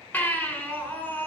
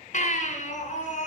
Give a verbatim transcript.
(no speech)